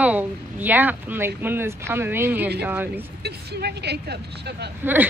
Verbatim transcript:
Oh, yeah, I'm like one of those Pomeranian dogs. It's my, I got to shut up.